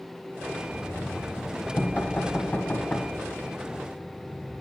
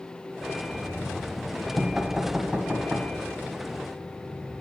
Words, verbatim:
(no speech)